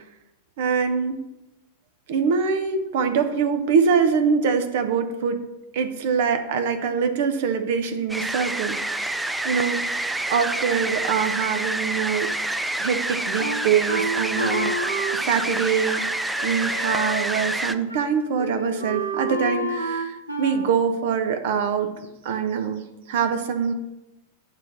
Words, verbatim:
And in my point of view, pizza isn't just about food. It's like, like a little celebration in the circle. You know, after uh, having a hectic weekdays and uh, Saturday, we have uh, some time for ourselves. At the time, we go for out and uh, have some